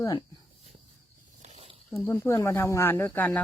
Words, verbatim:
เพื่อนเพื่อนเพื่อนมาทำงานด้วยกันนะ